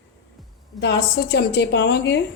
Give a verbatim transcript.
ਦਸ ਚਮਚੇ ਪਾਵਾਂਗੇ